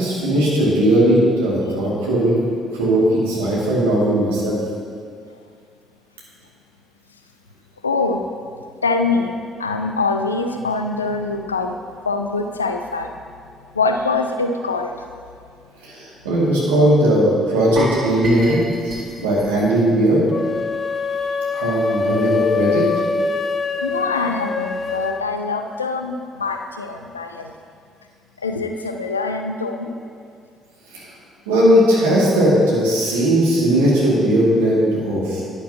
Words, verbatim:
Das finished a really uh, thought-provoking sci-fi novel myself. Oh, tell me, I'm always on the lookout for good sci-fi. What was it called? Oh, it was called uh, Project Hail Mary by Andy Weir. Uh, have you ever read it? No, I haven't, but I love the Martian Manhole. Is it similar in tone? Well, it has that uh, same signature weird blend of